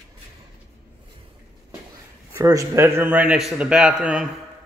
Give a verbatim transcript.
First bedroom right next to the bathroom.